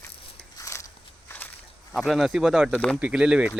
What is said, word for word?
आपलं नशीब होतं वाटतं, दोन पिकलेले भेटले.